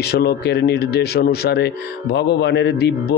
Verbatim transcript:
শ্লোকের নির্দেশ অনুসারে ভগবানের দিব্য